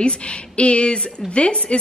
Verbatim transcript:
is this is